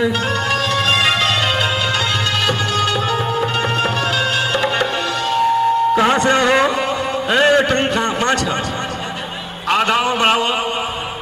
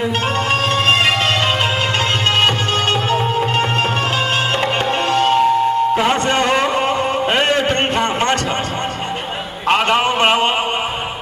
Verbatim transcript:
कहां से हो? ए टंका पांच आधाओ बढ़ाओ।